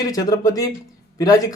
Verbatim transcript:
Chhatrapati Piraji